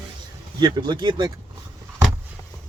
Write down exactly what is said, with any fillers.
Є підлокітник.